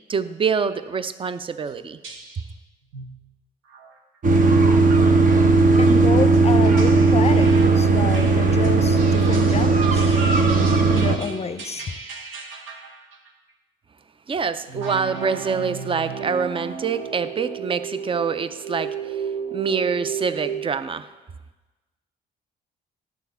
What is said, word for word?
to build responsibility. And both are good qualities that address different challenges in their own ways. Yes, while Brazil is like a romantic epic, Mexico it's like mere civic drama.